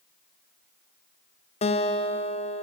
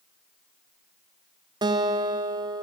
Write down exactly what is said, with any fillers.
(no speech)